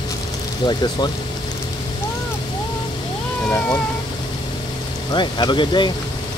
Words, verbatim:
You like this one? And that one? Alright, have a good day.